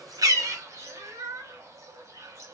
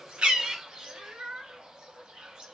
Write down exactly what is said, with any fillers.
(no speech)